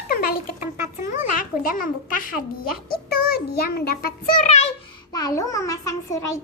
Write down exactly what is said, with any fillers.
Kembali ke tempat semula, kuda membuka hadiah itu. Dia mendapat surai, lalu memasang surai